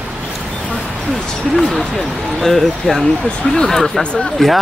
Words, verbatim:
啊，这是七六流线的。呃，can. 这七六条线。Yeah.